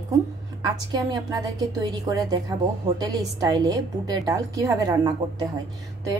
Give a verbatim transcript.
আজকে আমি আপনাদেরকে তৈরি করে দেখাবো হোটেল স্টাইলে বুটের ডাল কিভাবে রান্না করতে হয়। তো